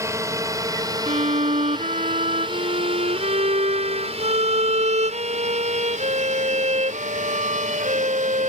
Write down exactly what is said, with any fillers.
(no speech)